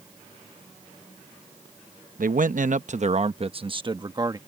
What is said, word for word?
They went in up to their armpits and stood regarding.